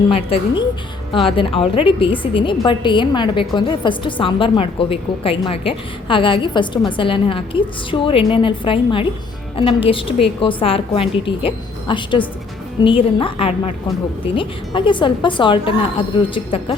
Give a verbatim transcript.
ಮಾಡ್ತಾಯಿದ್ದೀನಿ. ಅದನ್ನು already ಬೇಯಿಸಿದ್ದೀನಿ. But ಏನು ಮಾಡಬೇಕು ಅಂದರೆ ಫಸ್ಟು ಸಾಂಬಾರು ಮಾಡ್ಕೋಬೇಕು ಕೈಮಾಗೆ. ಹಾಗಾಗಿ ಫಸ್ಟು ಮಸಾಲೆನ ಹಾಕಿ ಚೂರು ಎಣ್ಣೆನಲ್ಲಿ ಫ್ರೈ ಮಾಡಿ ನಮಗೆ ಎಷ್ಟು ಬೇಕೋ ಸಾರು ಕ್ವಾಂಟಿಟಿಗೆ ಅಷ್ಟು ನೀರನ್ನು ಆ್ಯಡ್ ಮಾಡ್ಕೊಂಡು ಹೋಗ್ತೀನಿ. ಹಾಗೆ ಸ್ವಲ್ಪ ಸಾಲ್ಟನ್ನು ಅದ್ರ ರುಚಿಗೆ ತಕ್ಕ